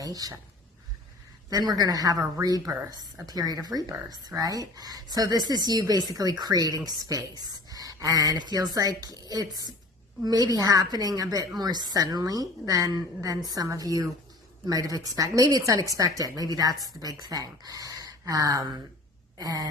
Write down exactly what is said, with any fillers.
Then we're going to have a rebirth, a period of rebirth, right? So this is you basically creating space. And it feels like it's maybe happening a bit more suddenly than, than some of you might have expected. Maybe it's unexpected. Maybe that's the big thing. Um, and